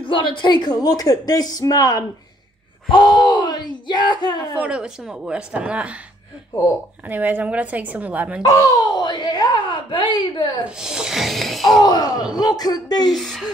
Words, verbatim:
You gotta take a look at this, man. Oh, yeah! I thought it was somewhat worse than that. Oh. Anyways, I'm gonna take some lemon. Oh, yeah, baby! Oh, look at this!